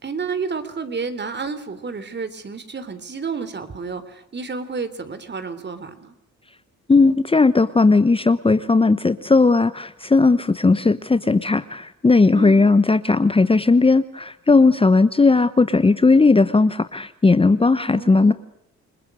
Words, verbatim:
哎，那遇到特别难安抚或者是情绪很激动的小朋友，医生会怎么调整做法呢？嗯，这样的话呢，医生会放慢节奏啊，先安抚情绪，再检查。那也会嗯，让家长陪在身边，用小玩具啊或转移注意力的方法，也能帮孩子慢慢